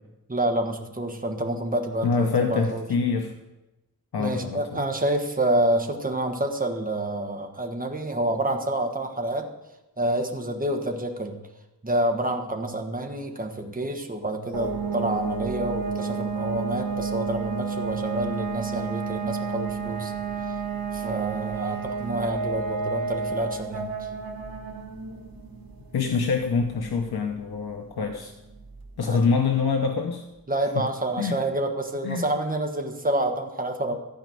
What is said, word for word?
لا لا ما شفتوش، فانت ممكن بقى اه، تبقى فايتك تبعتهولي. كتير. اه. ماشي، انا شايف آه، شفت ان هو مسلسل آه، اجنبي، هو عباره عن سبع او ثمان حلقات. آه، اسمه ذا داي اوف ذا جاكل. ده عباره عن قناص الماني كان في الجيش، وبعد كده طلع عمليه واكتشف ان هو مات، بس هو طلع ما ماتش، هو شغال للناس يعني، بيقتل الناس مقابل فلوس. فاعتقد ان هو هيعجبك برضه لو انت ليك في الاكشن يعني. مفيش مشاكل، ممكن اشوفه يعني، هو كويس. بس هتضمن لي ان هو يبقى كويس؟ لا يبقى عشرة على عشرة هيعجبك، بس نصيحه مني نزل السبع او ثمان حلقات ورا